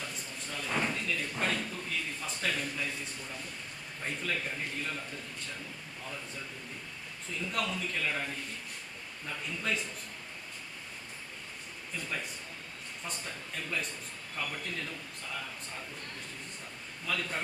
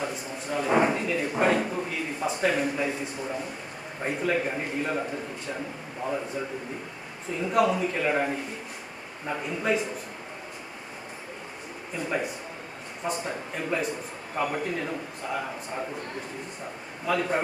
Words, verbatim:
పది సంవత్సరాలు అయింది. నేను ఎప్పటికీ ఇది ఫస్ట్ టైం ఎంప్లాయీస్ తీసుకోవడము, రైతులకు కానీ డీలర్లు అందరికీ ఇచ్చాను, బాగా రిజల్ట్ ఉంది. సో ఇంకా ముందుకు వెళ్ళడానికి నాకు ఎంప్లాయీస్ అవసరం, ఎంప్లాయీస్ ఫస్ట్ టైం ఎంప్లాయీస్ అవసరం. కాబట్టి నేను సార్ సార్ కూడా రిక్వెస్ట్ చేసి సార్ మాది